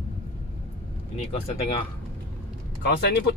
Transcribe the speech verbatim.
Ini kawasan tengah. Kawasan ni pun